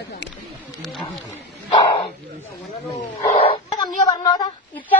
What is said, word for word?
Cambio barnota.